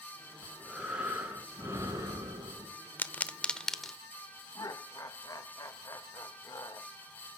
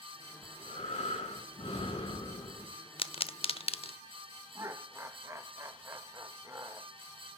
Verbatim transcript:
(no speech)